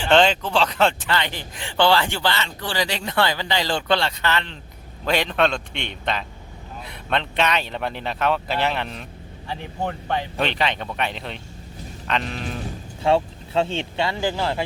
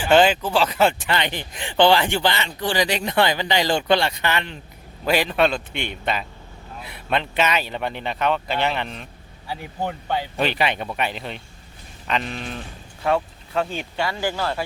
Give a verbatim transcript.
เฮ้ยกูบอกเข้าใจเพราะว่าอยู่บ้านกูน่ะเด็กน้อยมันได้รถคนละคันบ่เห็นว่ารถถีบแต่มันใกล้แล้วบัดนี้นะเขาก็ยังอันอันนี้พ่นไปเฮ้ยใกล้กับบ่ใกล้เด้เฮ้ยอันเขาเขาหีดกันเด็กน้อย